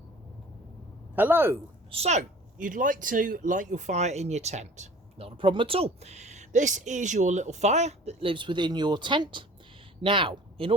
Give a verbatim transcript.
Hello. So, you'd like to light your fire in your tent. Not a problem at all. This is your little fire that lives within your tent. Now, in